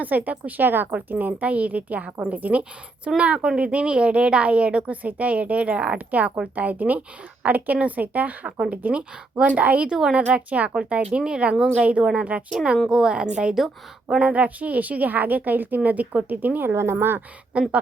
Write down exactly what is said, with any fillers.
ಸಹಿತ ಖುಷಿಯಾಗಿ ಹಾಕ್ಕೊಳ್ತೀನಿ ಅಂತ ಈ ರೀತಿ ಹಾಕ್ಕೊಂಡಿದ್ದೀನಿ. ಸುಣ್ಣ ಹಾಕ್ಕೊಂಡಿದ್ದೀನಿ. ಎರಡೆರಡು ಆ ಎರಡಕ್ಕೂ ಸಹಿತ ಎರಡೆರಡು ಅಡಿಕೆ ಹಾಕ್ಕೊಳ್ತಾ ಇದ್ದೀನಿ. ಅಡಿಕೆನೂ ಸಹಿತ ಹಾಕ್ಕೊಂಡಿದ್ದೀನಿ. ಒಂದು ಐದು ಒಣ ದ್ರಾಕ್ಷಿ ಹಾಕ್ಕೊಳ್ತಾ ಇದ್ದೀನಿ. ರಂಗಂಗೆ ಐದು ಒಣ ದ್ರಾಕ್ಷಿ, ನನಗೂ ಒಂದು ಐದು ಒಣ ದ್ರಾಕ್ಷಿ. ಯಶುಗೆ ಹಾಗೆ ಕೈಲಿ ತಿನ್ನೋದಕ್ಕೆ ಕೊಟ್ಟಿದ್ದೀನಿ ಅಲ್ವ ನಮ್ಮ ನನ್ನ